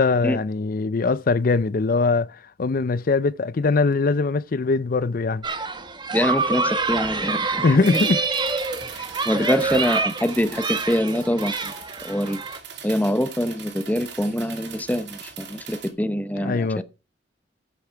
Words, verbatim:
مم. يعني بيأثر جامد، اللي هو امي ماشيه البيت، اكيد انا اللي لازم امشي البيت برضو يعني. دي انا ممكن اكسب فيها عادي يعني. ما اقدرش انا حد يتحكم فيا، لا طبعا. هو ال- هي معروفة إن الرجال قوامون على النساء، مش مش في الدين يعني عشان ايوه.